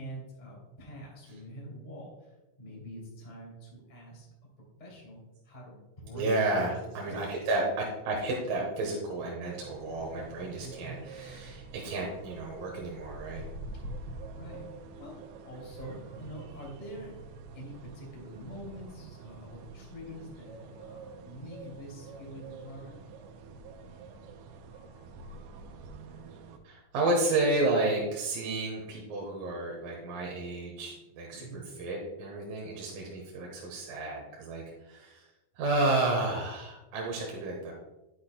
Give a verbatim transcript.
can't uh, pass or you hit a wall, maybe it's time to ask a professional how to break Yeah, those I mean, I hit habits. that. I, I've hit that physical and mental wall. My brain just can't. It can't, you know, work anymore, right? Right. Well, also, you know, are there any particular moments uh, or triggers that uh, make this feeling harder? I would say like seeing people who are like my age, like super Hmm. fit and everything. It just makes me feel like so sad because like, ah, I wish I could be like them.